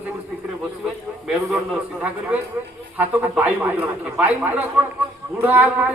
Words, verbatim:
स्थिति बसवे मेरुदंड सीधा करेंगे हाथ को वायु मुद्रा रखिए वायु मुद्रा कौन बुढ़ा